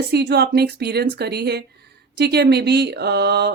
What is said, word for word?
सी जो आपने एक्सपीरियंस करी है, ठीक है, मे बी